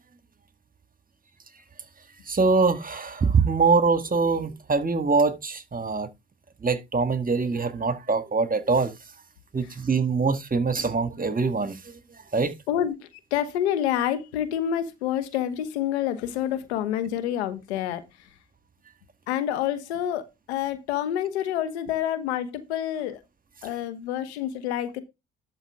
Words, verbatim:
So, more also, have you watched uh, like Tom and Jerry? We have not talked about at all, which being most famous among everyone, right? Oh, definitely. I pretty much watched every single episode of Tom and Jerry out there. And also, uh, Tom and Jerry, also, there are multiple uh, versions like